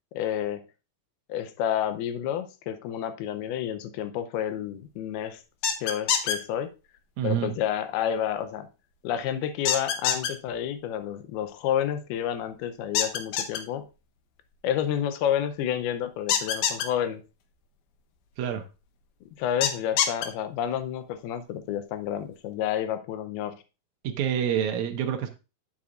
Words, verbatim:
eh, está Biblos, que es como una pirámide, y en su tiempo fue el Nest que, que es hoy, pero pues Ujú. ya ahí va, o sea, la gente que iba antes ahí, o sea, los, los jóvenes que iban antes ahí hace mucho tiempo, esos mismos jóvenes siguen yendo, pero después ya no son jóvenes, Claro. ¿sabes? Ya está, o sea, van las mismas personas, pero pues ya están grandes, o sea, ya iba puro ñor. Y que eh, yo creo que es